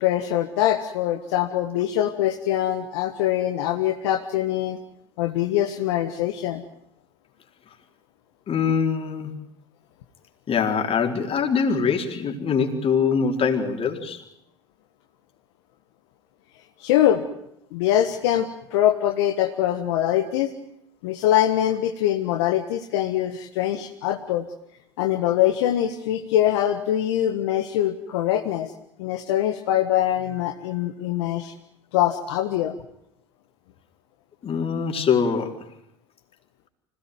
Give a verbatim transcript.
pressure text, for example, visual question answering, audio captioning, or video summarization. Mm, yeah, are there, are there ways you, unique to multi-models? Sure, bias can propagate across modalities. Misalignment between modalities can use strange outputs. And evaluation is trickier. How do you measure correctness in a story inspired by an ima- im- image plus audio? Mm, so